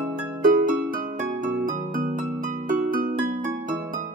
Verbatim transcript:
(no speech)